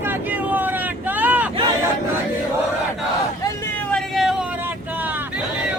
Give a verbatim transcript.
ನ್ಯಾಯಕ್ಕಾಗಿ ಹೋರಾಟ, ನ್ಯಾಯಕ್ಕಾಗಿ ಹೋರಾಟ, ಎಲ್ಲಿವರೆಗೆ ಹೋರಾಟ?